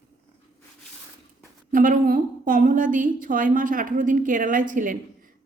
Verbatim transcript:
Number ও কমলা দি ছয় মাস আঠারো দিন কেরালায় ছিলেন।